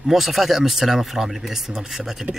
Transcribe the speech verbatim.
مواصفات أمن السلامة فرامل بي إس نظام الثبات البيئي.